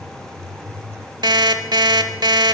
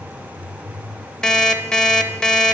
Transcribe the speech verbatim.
(no speech)